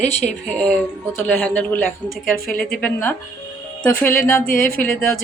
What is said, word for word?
সেই বোতলের হ্যান্ডেলগুলো এখন থেকে আর ফেলে দিবেন না। তো ফেলে না দিয়ে ফেলে দেওয়া